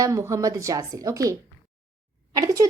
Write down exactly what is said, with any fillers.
Muhammad Jasil. Okay, അടുത്ത ചോദ്യം